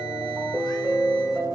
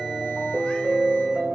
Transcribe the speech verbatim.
(no speech)